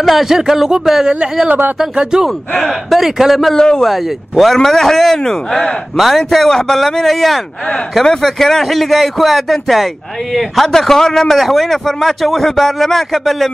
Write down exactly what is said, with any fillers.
هذا شركة اللي قبل اللي حيلا باتن كجون بري كلام الله واجد والمدح لأنه ما أنت وحبلمين أيام كمان فكران حل جاي كوا دنتاي حتى كهرنا مدحوينا فرماتش وحب برلمان كبل